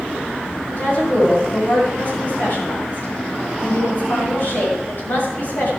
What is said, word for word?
As a rule, the work must be specialized, and in its final shape must be special